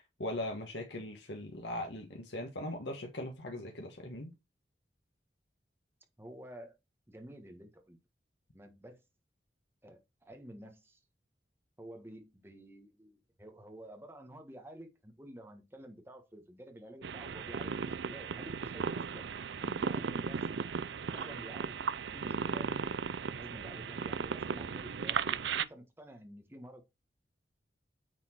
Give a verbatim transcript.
ولا مشاكل في العقل الانسان، فانا ما اقدرش اتكلم في حاجه زي كده، فاهمني؟ هو جميل اللي انت قلته، ما بس آه، علم النفس هو بي بي هو هو عباره عن ان هو بيعالج، هنقول لو هنتكلم بتاعه في في الجانب العلاجي بتاعه، هو بيعالج مشكلات، بيعالج السايكولوجيكال. يعني علم النفس فعلا بيعالج في مشكلات لازم تعالجها. يعني مثلا على سبيل المثال، انت مقتنع ان في مرض